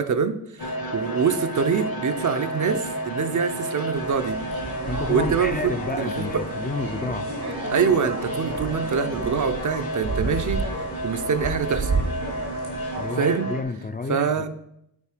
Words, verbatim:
تمام، ووسط الطريق بيطلع عليك ناس، الناس دي عايز تسرق منك البضاعه دي، انت طبعا وانت بقى المفروض بتحارب بقى عشان المفروض بقى تخليهم البضاعة. ايوه، انت طول طول ما انت رايح بالبضاعه وبتاع، انت انت ماشي ومستني اي حاجه تحصل، اه فاهم؟ طبيعي، ما انت ف رايح